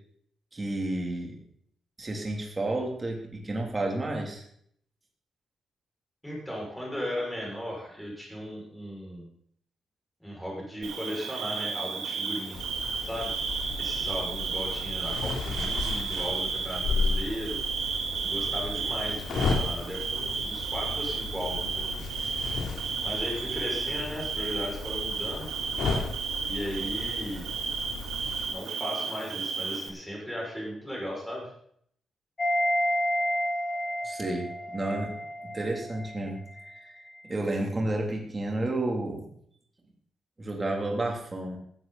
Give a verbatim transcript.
que você sente falta e que não faz mais? Então, quando eu era menor, eu tinha um, um, um hobby de colecionar, né, álbum de figurinha, sabe? Esses álbuns igual tinha da Copa do Mundo, álbum do Campeonato Brasileiro. Gostava demais de colecionar. Deve ter uns quatro ou cinco álbuns aqui. Mas aí fui crescendo, né? As prioridades foram mudando. E aí não faço mais isso. Mas assim, sempre achei muito legal, sabe? Sei, não, interessante mesmo. Eu lembro quando eu era pequeno, eu jogava bafão.